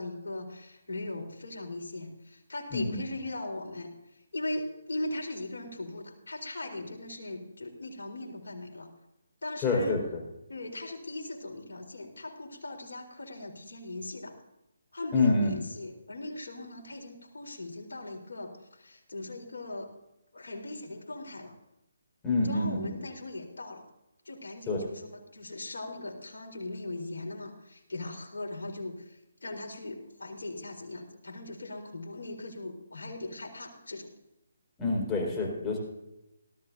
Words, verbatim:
一个驴友非常危险，他顶着是遇到我们，因为因为他是一个人徒步的，他差一点真的是就那条命都快没了。当时是是是，对，他是第一次走那条线，他不知道这家客栈要提前联系的，他没有联嗯系，而那个时候呢，他已经脱水，已经到了一个怎么说一个很危险的一个状态了。嗯正好我们嗯嗯，那时候也到了，就赶紧就对，说就是烧那个汤，就里面有盐的嘛，给他喝，然后就让他去缓解一下子样子，反正就非常恐怖。那一刻就我还有点害怕这种。嗯对是，尤